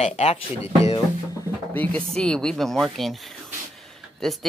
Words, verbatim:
I asked you to do, but you can see we've been working this thing